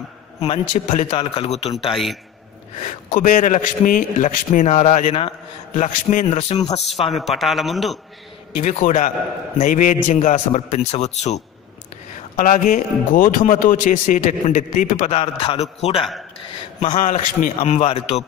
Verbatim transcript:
మంచి ఫలితాలు కలుగుతుంటాయి. కుబేర లక్ష్మి, లక్ష్మీనారాయణ, లక్ష్మీ నరసింహస్వామి పటాల ముందు ఇవి కూడా నైవేద్యంగా సమర్పించవచ్చు. అలాగే గోధుమతో చేసేటటువంటి తీపి పదార్థాలు కూడా మహాలక్ష్మి అమ్మవారితో